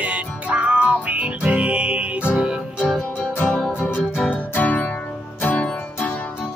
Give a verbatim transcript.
Call me lazy.